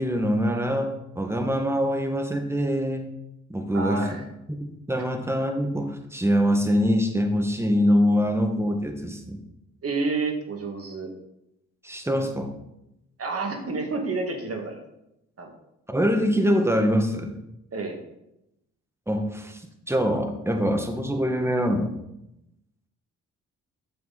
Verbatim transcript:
いるのなら、わがままを言わせて、僕がはい。たまたにこ幸せにしてほしいのもあの子ってやつですね。ええー、お上手。知ってますか？ああ、でもメロディーだけ聞いたことあります。多分。アメロディ聞いたことあります？ええ。あ、じゃあ、やっぱそこそこ有名なんだ。